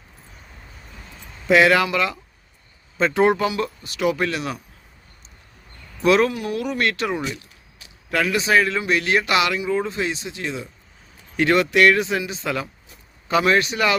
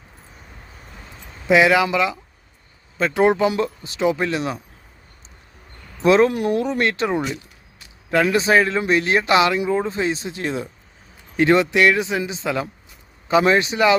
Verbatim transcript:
Perambra petrol pump സ്റ്റോപ്പിൽ നിന്ന് വെറും നൂറ് മീറ്റർ ഉള്ളിൽ രണ്ട് സൈഡിലും വലിയ ടാറിംഗ് റോഡ് ഫേസ് ചെയ്ത് ഇരുപത്തേഴ് സെൻറ്റ് സ്ഥലം കമേഴ്ഷ്യൽ